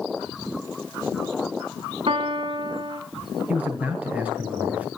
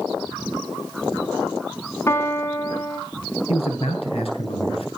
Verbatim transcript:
He was about to ask her to lift,